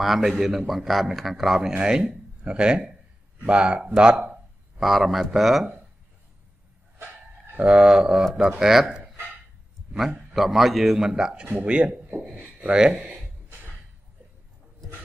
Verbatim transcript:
man để dương nâng bằng card này khang cào này ấy ok và dot parameter uh, dot s đó rồi máu dương mình đặt một viết rồi